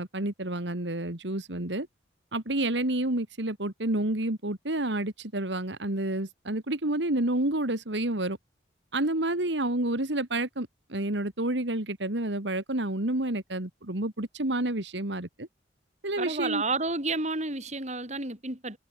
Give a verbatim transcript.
பண்ணி தருவாங்க அந்த ஜூஸ் வந்து. அப்படியே இளநீயும் மிக்ஸியில போட்டு, நொங்கையும் போட்டு அடிச்சு தருவாங்க. அந்த ஸ் அது குடிக்கும்போதே இந்த நொங்கோட சுவையும் வரும். அந்த மாதிரி அவங்க ஒரு சில பழக்கம் அஹ் என்னோட தோழிகள் கிட்ட இருந்து வந்த பழக்கம் நான் இன்னமும் எனக்கு அது ரொம்ப புடிச்சமான விஷயமா இருக்கு. சில பரவால்ல. விஷயம் ஆரோக்கியமான விஷயங்கள் தான் நீங்க பின்பற்